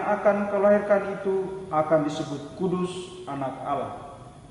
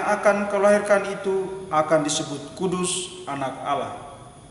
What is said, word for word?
akan kau lahirkan itu akan disebut kudus, anak Allah.